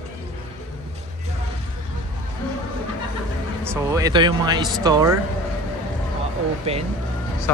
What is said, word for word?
So ito yung mga store uh, open.